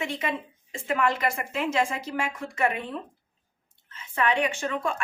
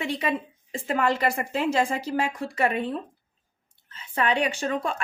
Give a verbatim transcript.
तरीका इस्तेमाल कर सकते हैं जैसा कि मैं खुद कर रही हूँ। सारे अक्षरों को